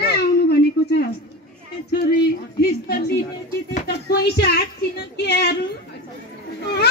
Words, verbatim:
आउनु भनेको छ छोरी फिस त लिने कि त पैसा आछिन केहरू